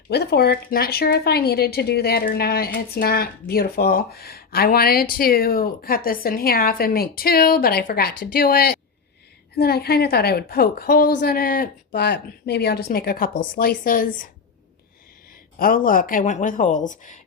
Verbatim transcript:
with a fork. Not sure if I needed to do that or not. It's not beautiful. I wanted to cut this in half and make two, but I forgot to do it. And then I kind of thought I would poke holes in it, but maybe I'll just make a couple slices. Oh, look, I went with holes.